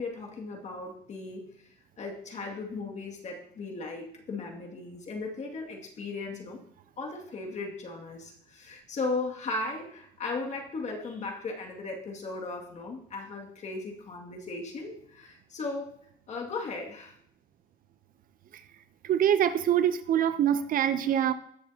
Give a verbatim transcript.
We're talking about the uh, childhood movies that we like, the memories, and the theater experience, you know, all the favorite genres. So, hi, I would like to welcome back to another episode of No, I have a crazy conversation. So, uh, go ahead. Today's episode is full of nostalgia.